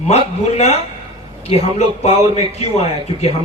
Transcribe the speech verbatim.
मत भूलना कि हम लोग पावर में क्यों आए, क्योंकि हम